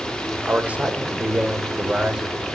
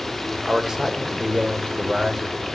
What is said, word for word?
Our excitement began to rise again.